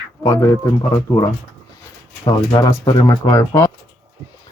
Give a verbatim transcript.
падає температура. Так, зараз перемикаю фар.